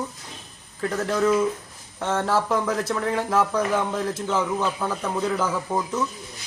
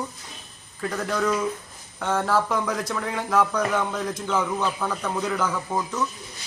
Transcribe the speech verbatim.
கிட்டத்தட்ட ஒரு நாற்பது ஐம்பது லட்சம் மணி நாற்பது ஐம்பது லட்சம் ரூபா பணத்தை முதலீடாக போட்டு